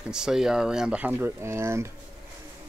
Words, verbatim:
can see are around one hundred